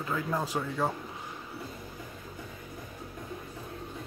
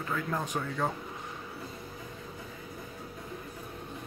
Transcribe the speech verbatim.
right now, so there you go.